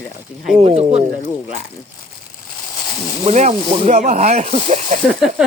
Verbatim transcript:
แล้วจึงให้ทุกคนและลูกหลานบ่แล้วบ่แล้วมาให้